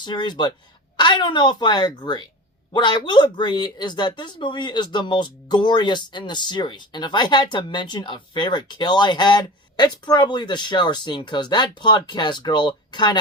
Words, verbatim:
series, but I don't know if I agree. What I will agree is that this movie is the most goriest in the series. And if I had to mention a favorite kill I had, it's probably the shower scene, because that podcast girl kind of